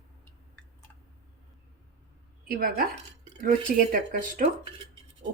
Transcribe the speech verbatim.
ಇವಾಗ ರುಚಿಗೆ ತಕ್ಕಷ್ಟು